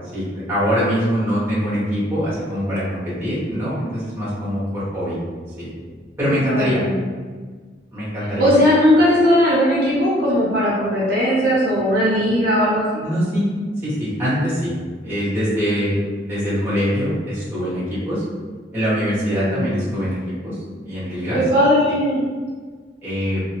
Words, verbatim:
Sí, ahora mismo no tengo un equipo así como para competir, ¿no? Entonces, más como por hobby, sí. Pero me encantaría, Okey. me O encantaría. sea, ¿nunca has estado en algún equipo como para competencias o una liga o algo así? No, sí, sí, sí, antes sí. Eh, desde desde el colegio estuve en equipos, en la universidad también estuve en equipos y en Qué ligas, sí. padre. Eh